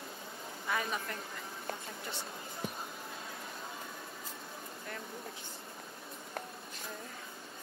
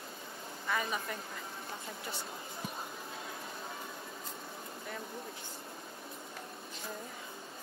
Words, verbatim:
Ah, nothing, nothing, just damn boobies. Okay.